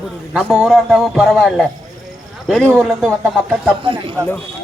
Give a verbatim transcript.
நம்ம ஊரா இருந்தாலும் பரவாயில்ல, வெளியூர்ல இருந்து வந்த மக்கள் தப்பு நினைப்பாங்க.